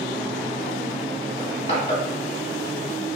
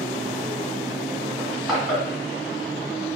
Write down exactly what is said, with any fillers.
(no speech)